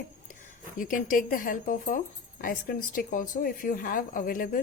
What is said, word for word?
You can take the help of a ice cream stick also if you have available.